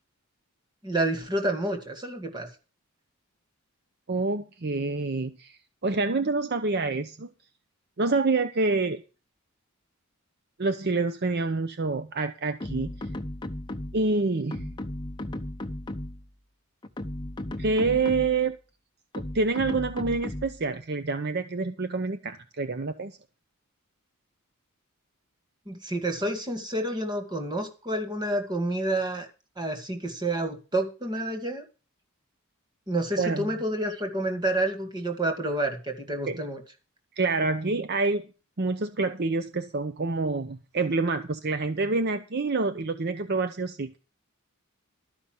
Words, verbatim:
La disfrutan mucho, eso es lo que pasa. Ok. Pues realmente no sabía eso. No sabía que los chilenos venían mucho a- aquí. Y que tienen alguna comida en especial que le llame de aquí de República Dominicana, que le llame la atención. Si te soy sincero, yo no conozco alguna comida así que sea autóctona de allá. No sé si tú me Bueno, podrías recomendar algo que yo pueda probar, que a ti te guste sí. mucho. Claro, aquí hay muchos platillos que son como emblemáticos, que la gente viene aquí y lo, y lo tiene que probar sí o sí.